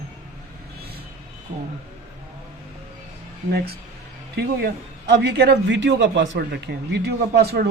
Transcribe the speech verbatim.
Next, ठीक हो गया। अब ये कह रहा है वीडियो का पासवर्ड रखें। वीडियो का पासवर्ड